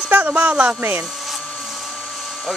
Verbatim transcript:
About the Wildlife Man.